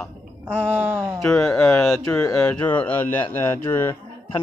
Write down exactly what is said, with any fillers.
啊，就是呃就是呃就是呃连呃就是。